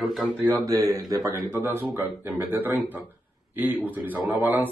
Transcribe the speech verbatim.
cantidad de, de paquetitos de azúcar en vez de treinta y utilizar una balanza